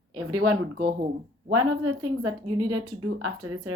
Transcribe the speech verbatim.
everyone would go home. One of the things that you needed to do after the ceremony